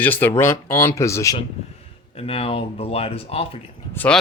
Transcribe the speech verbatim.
just the run on position, and now the light is off again. So that's